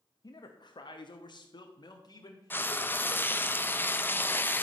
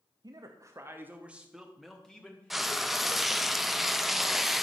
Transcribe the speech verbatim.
He never cries over spilt milk even.